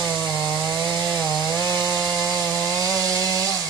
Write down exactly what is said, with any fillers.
(no speech)